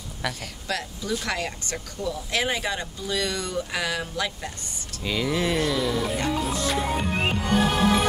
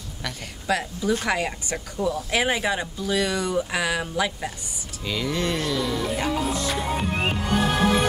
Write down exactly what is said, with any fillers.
Okay. But blue kayaks are cool. And I got a blue um, life vest. Ew. Yeah.